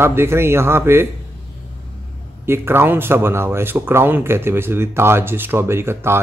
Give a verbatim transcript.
आप देख रहे हैं यहाँ पे एक क्राउन सा बना हुआ है, इसको क्राउन कहते हैं बेसिकली, ताज, स्ट्रॉबेरी का ताज।